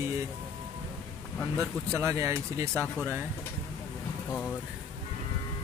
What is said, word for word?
ये अंदर कुछ चला गया है इसलिए साफ हो रहा है। और